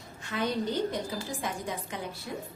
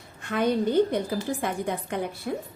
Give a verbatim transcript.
Hi అండి, welcome to Sajida's collections.